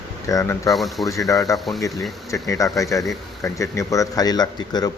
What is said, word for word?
त्यानंतर आपण थोडीशी डाळ टाकून घेतली चटणी टाकायच्या आधी, कारण चटणी परत खाली लागती करप